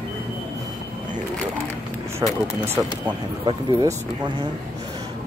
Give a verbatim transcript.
Here we go. Let's try to open this up with one hand. If I can do this with one hand.